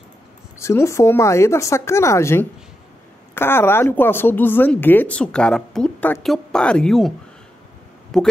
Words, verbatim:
Se não for uma E da sacanagem, hein? Caralho, qual sou do Zangetsu, cara? Puta que eu pariu.